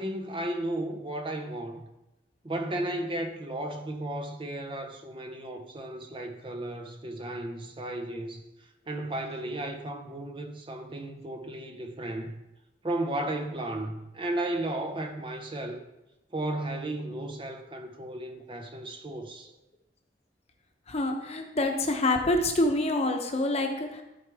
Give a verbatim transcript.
think I know what I want, but then I get lost because there are so many options like colors, designs, sizes, and finally I come home with something totally different from what I planned. And I laugh at myself for having no self control in fashion stores. Huh, that happens to me also. Like